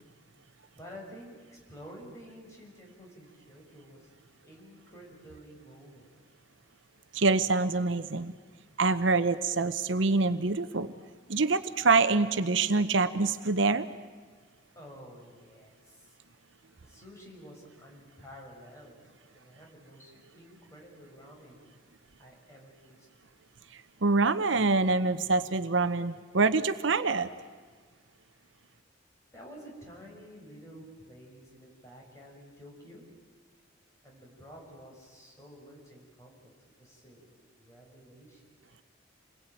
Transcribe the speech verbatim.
But I think exploring the ancient temples in Kyoto was incredibly moving. Kyoto sounds amazing. I've heard it's so serene and beautiful. Did you get to try any traditional Japanese food there? Oh, yes. The sushi was unparalleled, and I had the most incredible ramen I ever tasted. Ramen. I'm obsessed with ramen. Where did you find it? There was a tiny little place in a back alley in Tokyo, and the broth was so rich and complex. It was a revelation.